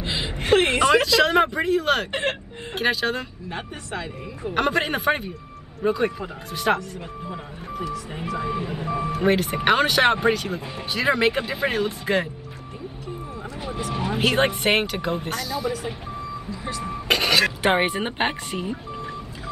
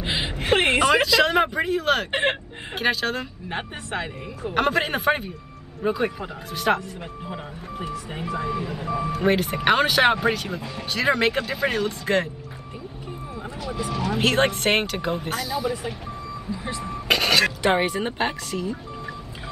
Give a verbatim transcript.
Please. I want to show them how pretty you look. Can I show them? Not this side angle. I'm gonna put it in the front of you. Real quick. Hold on. So stop. Hold on. Please. The anxiety. Wait a second. I want to show you how pretty she looks. She did her makeup different and it looks good. Thank you. I don't know what this on. He's like saying to go this. I know, but it's like. Daria's in the back seat.